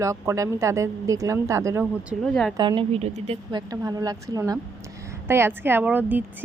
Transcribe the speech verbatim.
Blog করে আমি তাদের দেখলাম, তাদেরও হচ্ছিলো, যার কারণে ভিডিও দিতে খুব একটা ভালো লাগছিল না, তাই আজকে আবারও দিচ্ছি।